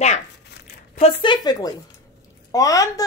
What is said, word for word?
Now, specifically, on the